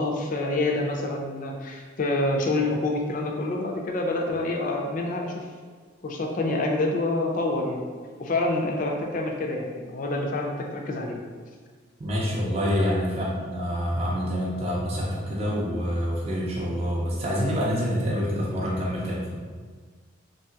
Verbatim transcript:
في عيادة مثلًا، في شغلي الحكومي الكلام ده كلّه، بعد كده بدأت بقى إيه، آآ منها أشوف كورسات تانية أجدد وأطوّر يعني، وفعلًا أنت محتاج تعمل كده يعني، هو ده اللي فعلًا محتاج تركّز عليه. ماشي والله، يعني فعلا آه، هعمل زي ما انت بنصيحتك كده و- وخير ان شاء الله. بس عايزين نبقى ننزل نتقابل كده في مرة نكمل كلام فيه.